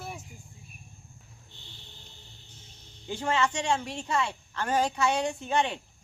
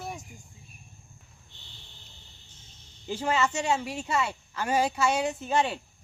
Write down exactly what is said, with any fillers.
এই সময় আছে রে আমি বিড়ি খাই, আমি খাই রে সিগারেট।